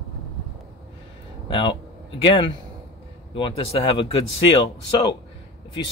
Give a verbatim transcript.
Now, again, you want this to have a good seal. So, if you